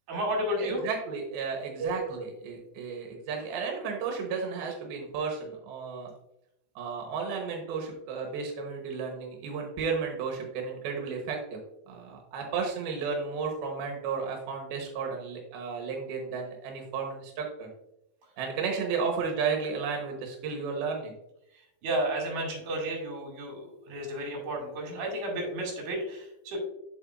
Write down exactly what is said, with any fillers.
Am I audible to you? Exactly, uh, exactly, e- e- exactly. And then mentorship doesn't has to be in person. Uh, uh, online mentorship uh, based community learning, even peer mentorship, can incredibly effective. Uh, I personally learn more from mentor I found Discord and Li- uh, LinkedIn than any formal instructor. And connection they offer is directly aligned with the skill you are learning. Yeah, as I mentioned earlier, you you raised a very important question. I think I bi- missed a bit. So